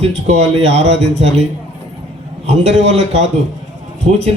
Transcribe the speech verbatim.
గుర్తుంచుకోవాలి, ఆరాధించాలి. అందరి వల్ల కాదు, పూచిన